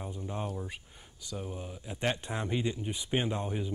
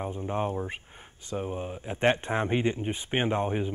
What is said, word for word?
thousand dollars. So uh, at that time, he didn't just spend all his